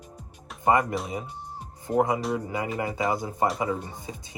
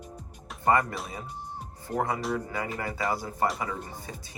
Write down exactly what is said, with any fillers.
five million four hundred ninety-nine thousand five hundred fifteen